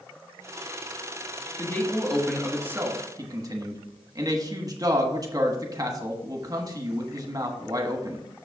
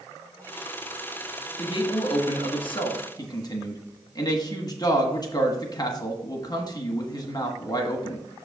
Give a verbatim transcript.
"The gate will open of itself," he continued, "and a huge dog which guards the castle will come to you with his mouth wide open.